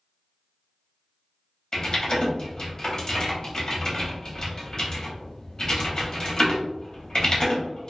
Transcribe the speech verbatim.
(no speech)